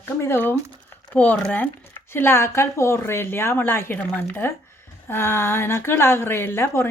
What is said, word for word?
இதுவும் போடுறேன். சில ஆக்கள் போடுற இல்லையா மிளகிடமாண்டு எனக்கு இலாகிற இல்லை பொறி